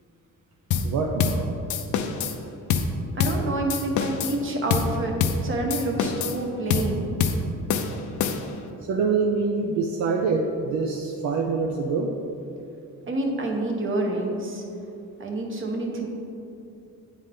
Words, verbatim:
What? I don't know, I mean, like each outfit suddenly looks too plain. Suddenly we decided this five minutes ago. I mean, I need earrings. I need so many things.